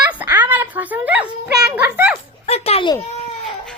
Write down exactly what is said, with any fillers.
आमाले फसाउँछस्, प्र्याङ्क गर्छस्? ओ काले